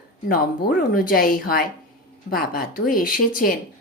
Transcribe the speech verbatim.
নম্বর অনুযায়ী হয়। বাবা তো এসেছেন,